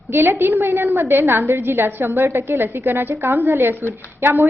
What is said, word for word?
गेल्या तीन महिन्यांमध्ये नांदेड जिल्ह्यात शंभर टक्के लसीकरणाचे काम झाले असून या